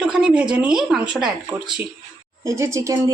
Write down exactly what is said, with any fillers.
একটুখানি ভেজে নিয়ে মাংসটা অ্যাড করছি। এই যে চিকেন